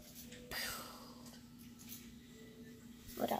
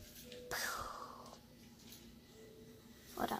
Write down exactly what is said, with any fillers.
Oder